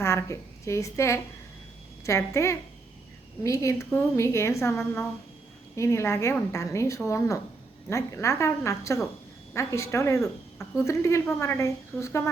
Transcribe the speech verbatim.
సార్కి చేయిస్తే చేస్తే మీకు ఎందుకు, మీకేం సంబంధం, నేను ఇలాగే ఉంటాను, నేను చూడను, నాకు నాకు ఆవిడ నచ్చదు, నాకు ఇష్టం లేదు, ఆ కూతురింటికి వెళ్ళిపోమన్నాడే చూసుకోమని